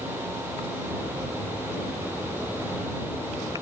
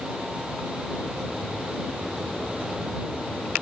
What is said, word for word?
(no speech)